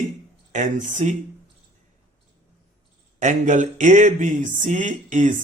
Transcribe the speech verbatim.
N C. Angle A B C is